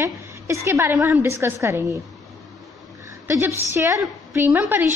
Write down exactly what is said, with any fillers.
इसके बारे में हम डिस्कस करेंगे। तो जब शेयर प्रीमियम पर